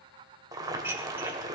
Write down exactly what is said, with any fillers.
(no speech)